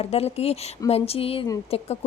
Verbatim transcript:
మరదలకి మంచి తెక్క